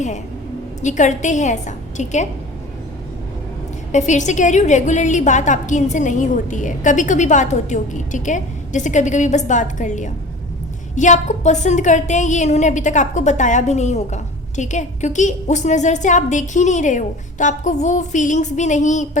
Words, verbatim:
है, ये करते हैं ऐसा, ठीक है। मैं फिर से कह रही हूँ, रेगुलरली बात आपकी इनसे नहीं होती है, कभी कभी बात होती होगी, ठीक है, जैसे कभी कभी बस बात कर लिया। ये आपको पसंद करते हैं, ये इन्होंने अभी तक आपको बताया भी नहीं होगा, ठीक है, क्योंकि उस नज़र से आप देख ही नहीं रहे हो, तो आपको वो फीलिंग्स भी नहीं